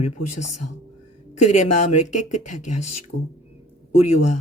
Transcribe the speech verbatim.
보셔서 그들의 마음을 깨끗하게 하시고 우리와